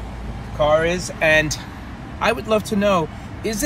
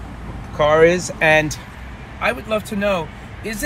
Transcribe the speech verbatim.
car is, and I would love to know, is